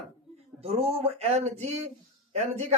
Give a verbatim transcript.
ध्रुव N G N G का